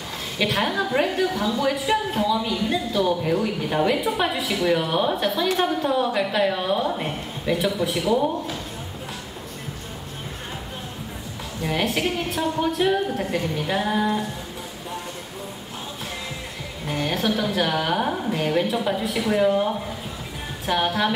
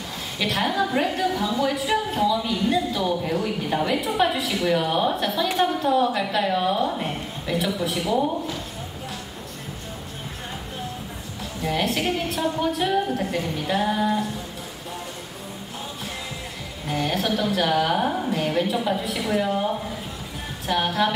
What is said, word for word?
다양한 브랜드 광고에 출연 경험이 있는 또 배우입니다. 왼쪽 봐주시고요. 자, 선인사부터 갈까요? 네, 왼쪽 보시고. 네, 시그니처 포즈 부탁드립니다. 네, 손동작. 네, 왼쪽 봐주시고요. 자, 다음에